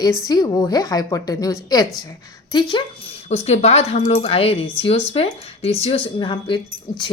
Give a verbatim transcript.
ए सी वो है hypotenuse H है, ठीक है। उसके बाद हम लोग आए रेशियोज पे। रेशियोज यहाँ पे